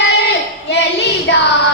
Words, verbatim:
எளிதா